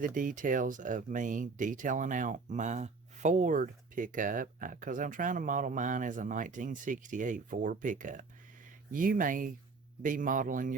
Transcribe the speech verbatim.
the details of me detailing out my Ford pickup, because I'm trying to model mine as a nineteen sixty-eight Ford pickup. You may be modeling